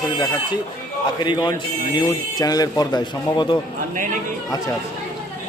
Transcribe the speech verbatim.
দেখাচ্ছি আখেরিগঞ্জ নিউজ চ্যানেলের পর্দায় সম্ভবত। আচ্ছা আচ্ছা